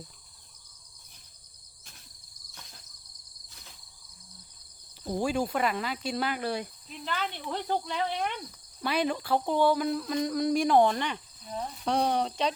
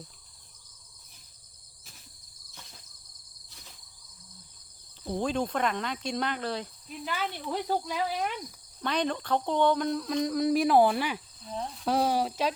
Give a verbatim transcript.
โอ้ยดูฝรั่งน่ากินมากเลยกินได้นี่โอ้ยสุกแล้วเอ็นไม่เขากลัวมันมันมันมีหนอนน่ะเออเจ้า